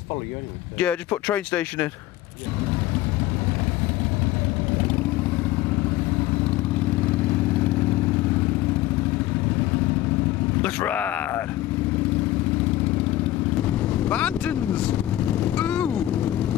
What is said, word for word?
Follow you anyway. So. Yeah, just put train station in. Yeah. Let's ride! Mountains! Ooh!